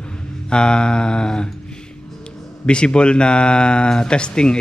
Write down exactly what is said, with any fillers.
uh, visible na testing